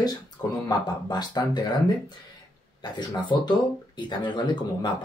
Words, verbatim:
con un mapa bastante grande, le hacéis una foto y también os vale como mapa.